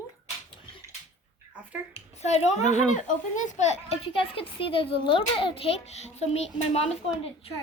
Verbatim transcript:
After? So I don't know how to open this, but if you guys could see, there's a little bit of tape. So me, my mom is going to try.